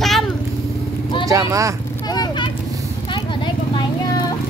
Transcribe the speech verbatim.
trăm. một trăm á? Khách ở đây có bánh